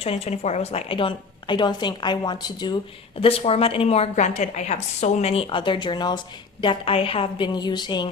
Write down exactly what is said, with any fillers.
twenty twenty-four, I was like, I don't I don't think I want to do this format anymore. Granted, I have so many other journals that I have been using